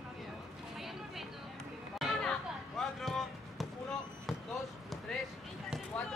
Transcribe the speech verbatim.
cuatro, uno, dos, tres, cuatro.